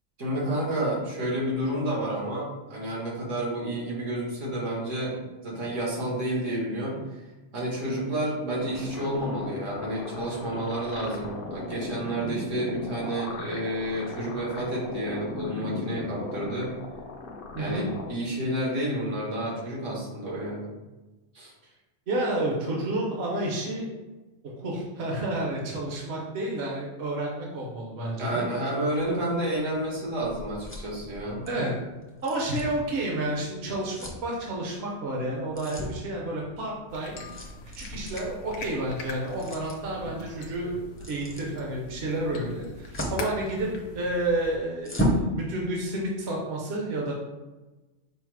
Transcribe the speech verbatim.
Şimdi kanka şöyle bir durum da var ama hani her ne kadar bu iyi gibi gözükse de bence zaten yasal değil diye biliyorum. Hani çocuklar bence işçi olmamalı ya. Hani çalışmamaları lazım. Geçenlerde işte bir tane e, çocuk vefat etti yani kolunu makineye kaptırdı. Hı hı. Yani iyi şeyler değil bunlar. Daha çocuk aslında o yani. Ya çocuğun ana işi okul. Yani çalışmak değil de hani öğrenmek olmalı bence de. Yani hem öğrenip hem de eğlenmesi lazım açıkçası ya. Evet. Ama şeye okeyim yani şimdi çalışmak var çalışmak var yani o da ayrı bir şey yani böyle part time küçük işler okey bence yani onlar hatta bence çocuğu eğitir hani bir şeyler öğretir. Ama hani gidip eee bütün gün simit satması ya da